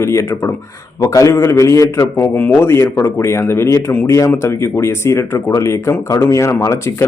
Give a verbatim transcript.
வெளியேற்றப்படும். இப்போ கழிவுகள் வெளியேற்ற போகும்போது ஏற்படக்கூடிய அந்த வெளியேற்ற முடியாமல் தவிக்கக்கூடிய சீரற்ற குடல் இயக்கம், கடுமையான மலச்சிக்கல்